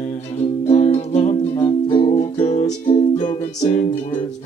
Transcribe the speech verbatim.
And I love my throat, 'cause you're insane words.